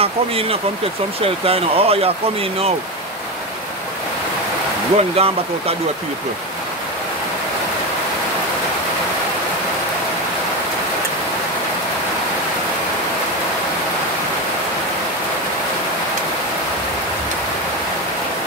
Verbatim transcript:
Come in now, come take some shelter now. Oh, yeah, come in now. Run down back out the door, people.